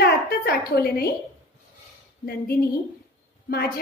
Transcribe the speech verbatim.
आत्ताच आठवले नाही? नंदिनी, माझ्या